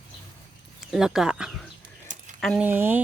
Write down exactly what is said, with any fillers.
แล้วก็อันนี้